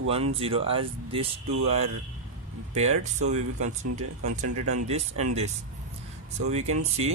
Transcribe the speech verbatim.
one zero, as these two are paired, so we will concentrate concentrate on this and this. So we can see